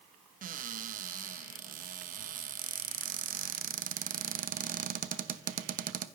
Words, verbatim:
(no speech)